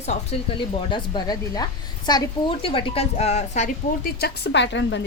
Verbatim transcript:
Soft silk ಅಲ್ಲಿ borders ಬರೋದಿಲ್ಲ. ಸಾರಿ ಪೂರ್ತಿ ವರ್ಟಿಕಲ್, ಸಾರಿ ಪೂರ್ತಿ ಚೆಕ್ಸ್ ಪ್ಯಾಟರ್ನ್ ಬಂದಿದೆ.